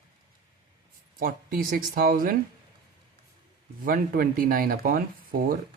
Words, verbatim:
forty-six thousand one hundred twenty-nine upon four